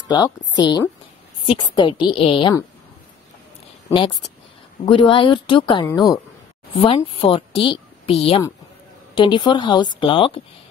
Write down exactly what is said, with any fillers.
clock, same six thirty a m Next, Guruvayur to Kannur, one forty p m twenty-four hours clock,